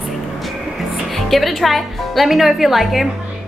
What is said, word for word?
Give it a try. Let me know if you like it.